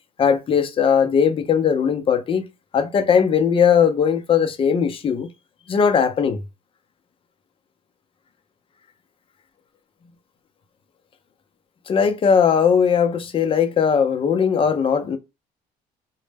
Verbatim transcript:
had placed, uh, they become the ruling party at the time when we are going for the same issue. It's not happening. It's like uh, how we have to say like uh, ruling or not.